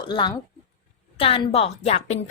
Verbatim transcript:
หลังการบอกอยากเป็น